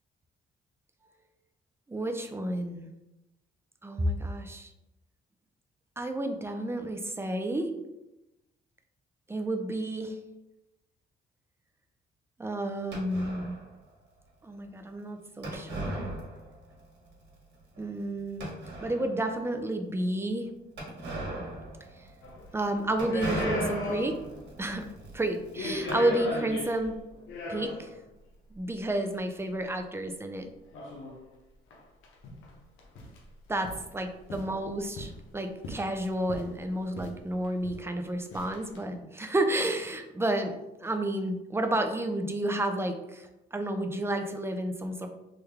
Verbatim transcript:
Which one? Oh my gosh. I would definitely say it would be, um, oh my God, I'm not so sure. Mm, but it would definitely be, um, I would be in Crimson Creek. Pre. I would be in Crimson Peak because my favorite actor is in it. That's like the most like casual and, and most like normie kind of response, but but I mean, what about you? Do you have like, I don't know, would you like to live in some sort